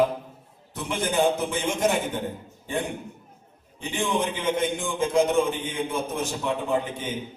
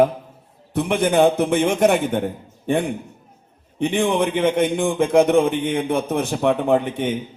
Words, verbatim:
ತುಂಬಾ ಜನ ತುಂಬಾ ಯುವಕರಾಗಿದ್ದಾರೆ. ಯಂಗ್ ಇನ್ನೂ ಅವರಿಗೆ ಬೇಕಾ ಇನ್ನೂ ಬೇಕಾದರೂ ಅವರಿಗೆ ಒಂದು ಹತ್ತು ವರ್ಷ ಪಾಠ ಮಾಡಲಿಕ್ಕೆ